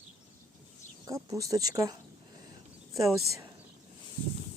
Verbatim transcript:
Капусточка. Це ось